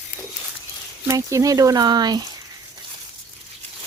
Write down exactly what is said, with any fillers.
แม่กินให้ดูหน่อย